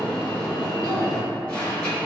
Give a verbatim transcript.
(no speech)